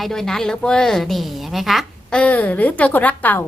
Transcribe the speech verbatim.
ด้วยนะเลิฟเวอร์นี่เห็นไหมคะเออหรือเจอคนรักเก่า